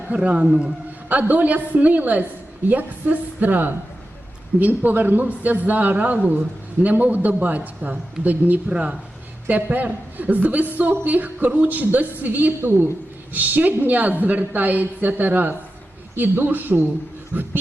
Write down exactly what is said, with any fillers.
рану, а доля снилась, як сестра. Він повернувся за Аралу, немов до батька, до Дніпра. Тепер з високих круч до світу щодня звертається Тарас, і душу в